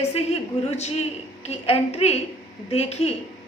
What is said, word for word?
जैसे ही गुरुजी की एंट्री देखी